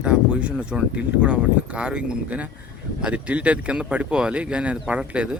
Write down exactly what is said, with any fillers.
ఆ పొజిషన్లో చూడండి టిల్ట్ కూడా అవ్వట్లేదు. కార్వింగ్ ఉంది కానీ అది టిల్ట్ అయితే కింద పడిపోవాలి కానీ అది పడట్లేదు.